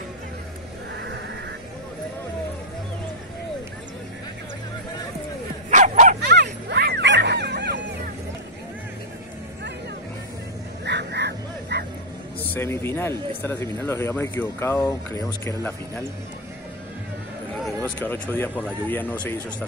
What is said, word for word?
Semifinal, esta es la semifinal, nos habíamos equivocado, creíamos que era la final, pero recordemos que ahora ocho días por la lluvia no se hizo esta